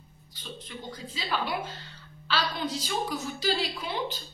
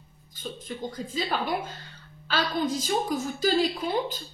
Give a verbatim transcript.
se concrétiser, pardon, à condition que vous tenez compte